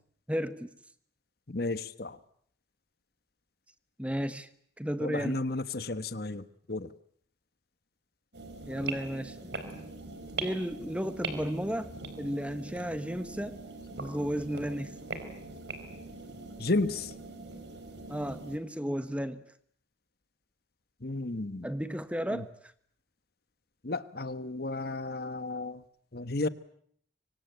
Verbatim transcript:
هيركلس. ماشي صح. ماشي كده واضح ان دورين. هم نفس الشرسة. ايوه دور. يلا يا باشا. ايه لغة البرمجة اللي انشاها جيمس غوزلانيك؟ جيمس. اه جيمس غوزلانيك. مم. اديك اختيارات. لا هو هي